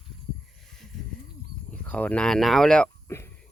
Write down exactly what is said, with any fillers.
เข้าหน้าหนาวแล้ว